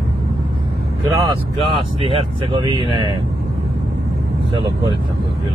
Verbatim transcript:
Kras, kras di Hercegovine. Selo Korica koje je bilo.